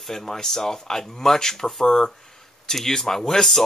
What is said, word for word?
defend myself. I'd much prefer to use my whistle.